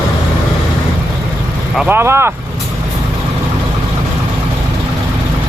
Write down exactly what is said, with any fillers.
พอพอพอ